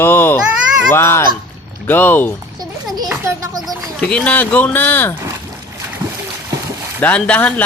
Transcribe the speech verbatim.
two, one, go. Siyempre, nag-i-start ako ganyan. Sige na, go na. Dahan-dahan lang.